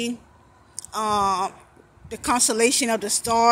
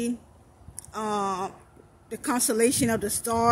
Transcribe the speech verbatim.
uh, the constellation of the stars.